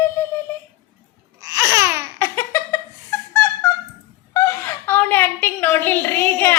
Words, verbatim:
ಅವನ ಆಕ್ಟಿಂಗ್ ನೋಡ್ಲಿಲ್ರಿ ಈಗ